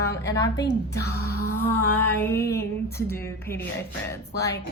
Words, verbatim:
Um, and I've been dying to do P D A threads. Like,